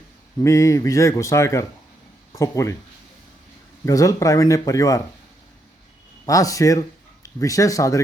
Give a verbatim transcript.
मी विजय घोसाळकर खोपोली. गझल प्रावीण्य परिवार पाच शेर विशेष सादरीकरण